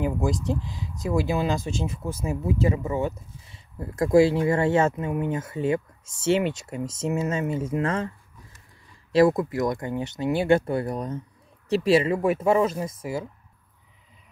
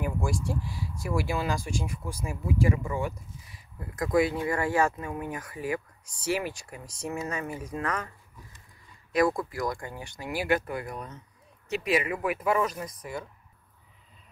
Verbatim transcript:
В гости. Сегодня у нас очень вкусный бутерброд. Какой невероятный у меня хлеб с семечками, семенами льна. Я его купила, конечно, не готовила. Теперь любой творожный сыр.